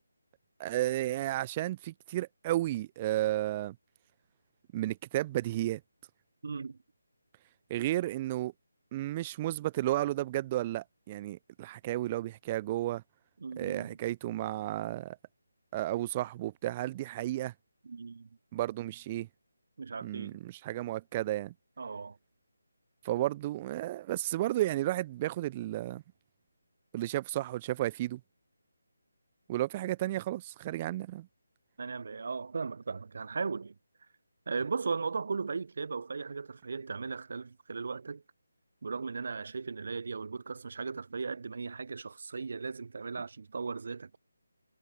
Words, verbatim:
آه، عشان في كتير قوي آه، من الكتاب بديهيات، مم. غير انه مش مثبت اللي هو قاله ده بجد ولا لا. يعني الحكاوي اللي هو بيحكيها جوه، مم. آه، حكايته مع آه، ابو صاحبه بتاع، هل دي حقيقة؟ مم. برضو مش ايه، مش مم، عارفين. مش حاجة مؤكدة يعني. اه. فبرضو آه، بس برضو يعني الواحد بياخد ال- اللي شافه صح واللي شافه هيفيده، ولو في حاجة تانية خلاص خارج عننا. هنعمل ايه؟ اه، فاهمك فاهمك، هنحاول. آه، بص، هو الموضوع كله في اي كتاب او في اي حاجه ترفيهيه بتعملها خلال خلال وقتك، برغم ان انا شايف ان القرايه دي او البودكاست مش حاجه ترفيهيه قد ما هي حاجه شخصيه لازم تعملها عشان تطور ذاتك